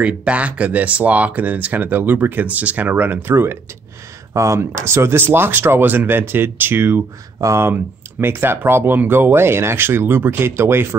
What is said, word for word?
back of this lock, and then it's kind of the lubricants just kind of running through it. Um, so this lock straw was invented to um, make that problem go away and actually lubricate the wafer